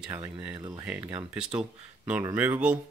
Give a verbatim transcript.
Detailing their little handgun pistol, non-removable.